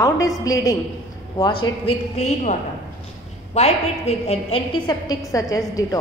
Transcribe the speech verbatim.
Sound is bleeding. Wash it with clean water. Wipe it with an antiseptic such as Dettol.